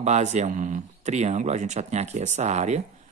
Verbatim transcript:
A base é um triângulo, a gente já tem aqui essa área.